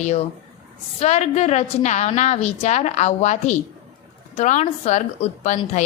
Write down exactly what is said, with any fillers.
સ્વર્ગ રચનાના વિચાર આવવાથી ત્રણ સ્વર્ગ ઉત્પન્ન થયા.